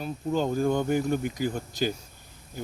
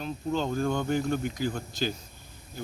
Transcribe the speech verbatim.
পুরো অবৈধভাবে এগুলো বিক্রি হচ্ছে।